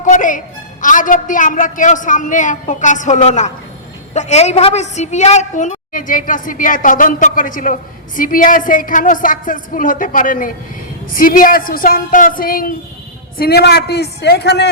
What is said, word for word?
করে আজ অবধি আমরা কেউ সামনে ফোকাস হলো না। তো এইভাবে সিবিআই কোন যেটা সিবিআই তদন্ত করেছিল সিবিআই সেইখানেও সাকসেসফুল হতে পারেনি। CBI Sushant Singh cinema artist সেখানে